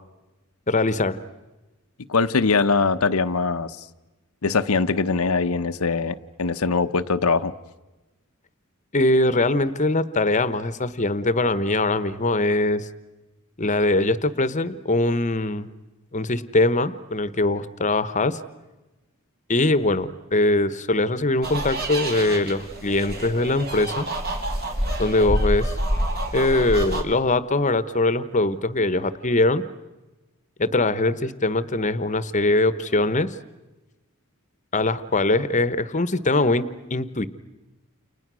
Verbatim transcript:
realizar. ¿Y cuál sería la tarea más desafiante que tenés ahí en ese, en ese nuevo puesto de trabajo? Eh, realmente la tarea más desafiante para mí ahora mismo es la de ellos te ofrecen un, un sistema con el que vos trabajás y bueno, eh, solés recibir un contacto de los clientes de la empresa donde vos ves eh, los datos, ¿verdad?, sobre los productos que ellos adquirieron y a través del sistema tenés una serie de opciones a las cuales es, es un sistema muy intuitivo